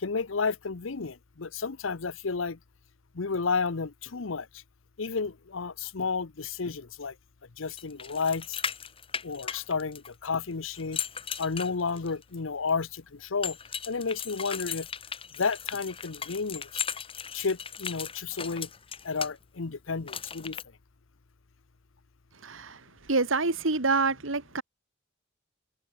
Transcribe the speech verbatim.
can make life convenient, but sometimes I feel like we rely on them too much. Even uh, small decisions like adjusting the lights or starting the coffee machine are no longer, you know, ours to control. And it makes me wonder if that tiny convenience chip, you know, chips away at our independence. What do you think? Yes, I see that like